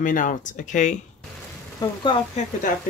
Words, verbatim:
coming out. Okay, so we've got our pepper that I've been